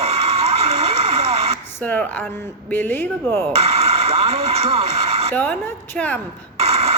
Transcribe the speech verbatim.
So unbelievable. Donald Trump. Donald Trump.